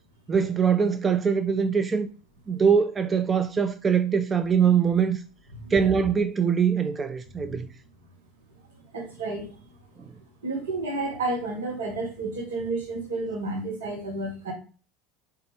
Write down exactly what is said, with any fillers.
which broadens cultural representation, though at the cost of collective family mo- moments, cannot be truly encouraged, I believe. That's right. Looking ahead, I wonder whether future generations will romanticize our